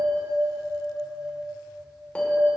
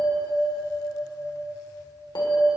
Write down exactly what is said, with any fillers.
(no speech)